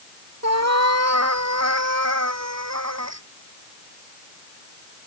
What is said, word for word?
(no speech)